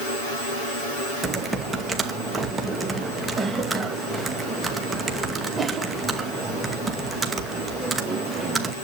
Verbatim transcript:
(no speech)